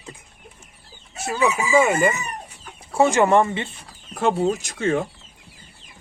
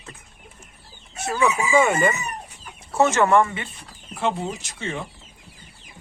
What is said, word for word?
Şimdi bakın böyle kocaman bir kabuğu çıkıyor.